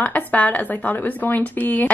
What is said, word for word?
not as bad as I thought it was going to be.